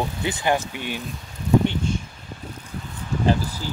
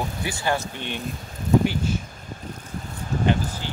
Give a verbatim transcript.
This has been the beach and the sea.